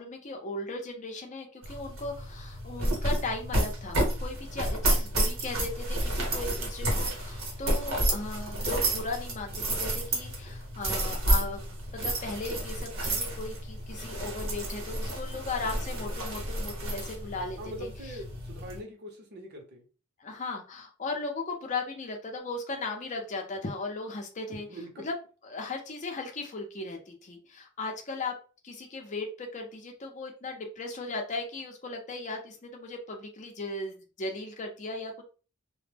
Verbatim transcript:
में कि older generation है, क्योंकि उनको उनका टाइम अलग था, कोई भी चीज़ बुरी कह देते थे किसी को एक दूसरे को, तो लोग बुरा नहीं मानते थे। जैसे कि आ, आ, मतलब पहले ये सब चीज़ें कोई कि, किसी ओवरवेट है तो उसको लोग आराम से मोटू मोटू मोटू ऐसे बुला हाँ, लेते थे। मतलब कि सुधारने की कोशिश नहीं करते। हाँ, और लोगों को बुरा भी नहीं लगता था, वो उसका नाम ही रख जाता था और लोग हँसते थे। बिल्कुल। मतलब हर चीज़ें हल्की-फुल्की रहती थी। आजकल आप किसी के वेट पे कर दीजिए तो वो इतना डिप्रेस्ड हो जाता है कि उसको लगता है यार इसने तो मुझे पब्लिकली ज जलील कर दिया या कुछ